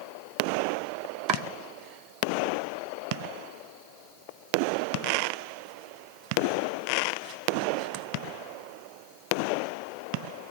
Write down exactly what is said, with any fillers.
(no speech)